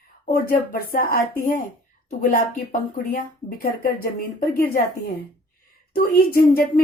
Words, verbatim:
और जब वर्षा आती है तो गुलाब की पंखुड़ियां बिखर कर जमीन पर गिर जाती हैं। तो इस झंझट में